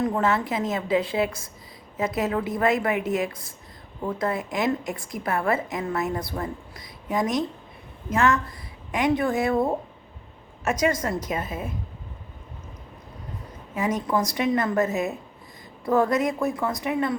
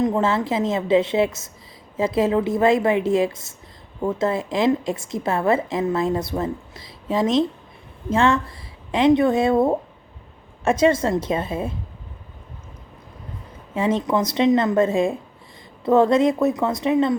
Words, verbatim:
गुणांक यानी F dash x या कह लो D Y by D x होता है एन एक्स की पावर एन माइनस वन, यानी यहाँ एन जो है वो अचर संख्या है यानी कांस्टेंट नंबर है। तो अगर ये कोई कांस्टेंट नंबर